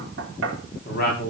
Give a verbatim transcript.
around